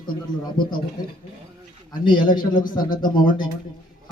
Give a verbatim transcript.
తొందరలో రాబోతా ఉంది. అన్ని ఎలక్షన్లకు సన్నద్ధం అవ్వండి.